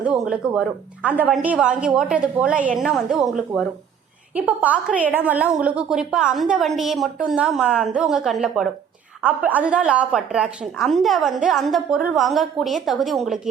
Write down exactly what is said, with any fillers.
வந்து உங்களுக்கு வரும். அந்த வண்டியை வாங்கி ஓட்டுறது போல் எண்ணம் வந்து உங்களுக்கு வரும். இப்போ பார்க்குற இடமெல்லாம் உங்களுக்கு குறிப்பாக அந்த வண்டியை மட்டும்தான் வந்து உங்கள் கண்ணில் படும். அப்போ அதுதான் லா ஆஃப் அட்ராக்ஷன். அந்த வந்து அந்த பொருள் வாங்கக்கூடிய தகுதி உங்களுக்கு